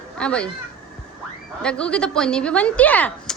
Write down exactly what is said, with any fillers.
हाँ भाई देखो कि तो पनी भी बनती है